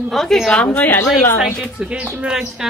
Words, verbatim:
okay काम गरिहाल्यो ल excited छु के तिम्रो लागि